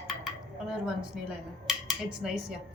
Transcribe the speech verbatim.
Another one, Sneelaila. It's nice, yeah.